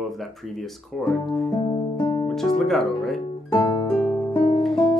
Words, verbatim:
of that previous chord, which is legato, right?